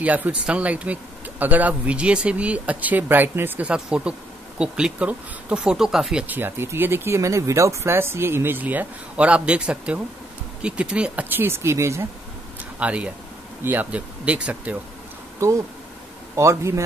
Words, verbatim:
या फिर सनलाइट में अगर आप वीजीए से भी अच्छे ब्राइटनेस के साथ फोटो को क्लिक करो तो फोटो काफी अच्छी आती है। तो ये देखिए मैंने विदाउट फ्लैश ये इमेज लिया है और आप देख सकते हो कि कितनी अच्छी इसकी इमेज है आ रही है, ये आप देख देख सकते हो। तो और भी मैं